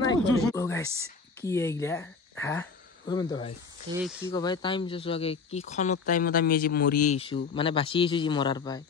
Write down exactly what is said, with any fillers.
ओ guys কি এইলা হ্যাঁ হইবন তো ভাই এ কি গো ভাই টাইম যে সগে কি খনত টাইম ওটা মেজি মরি আইছু মানে বাসি আইছু জি মরার পায়